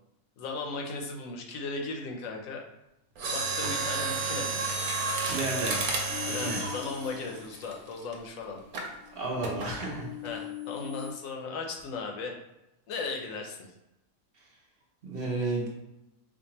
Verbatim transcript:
Zaman makinesi bulmuş. Kilere girdin kanka. Baktın bir tane makine. Nerede? Yani zaman makinesi usta. Tozlanmış falan. Allah Allah. Heh, ondan sonra açtın abi. Nereye gidersin? Nereye